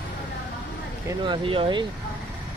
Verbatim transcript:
Qué no ha sido ahí.